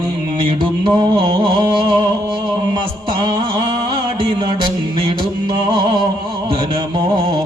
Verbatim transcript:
നടന്നിടുന്നോ മസ്താടി നടന്നിടുന്നോ ധനമോ